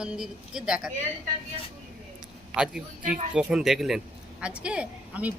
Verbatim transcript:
মন্দিরকে দেখাতে। আজকে কি কখন দেখলেন? আজকে আমি